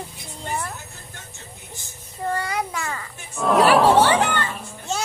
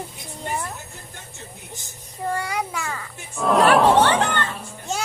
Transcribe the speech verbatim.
Suara. Suara.